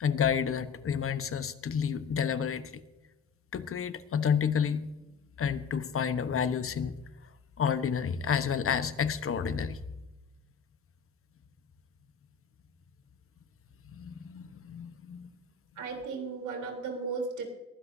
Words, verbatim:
a guide that reminds us to live deliberately, to create authentically, and to find values in ordinary as well as extraordinary. I think one of the most